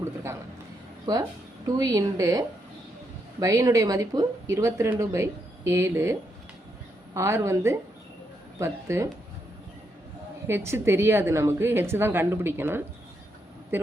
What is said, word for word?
கொடுத்துருக்காங்க. இப்போ two into பையனுடைய மதிப்பு இருபத்தி ரெண்டு பை ஏழு, ஆர் வந்து பத்து, ஹெச் தெரியாது நமக்கு, ஹெச் தான் கண்டுபிடிக்கணும்.